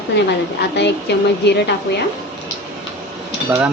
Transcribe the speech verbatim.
नाही भाजायचे. आता एक चम्मच जिरं टाकूया. बघा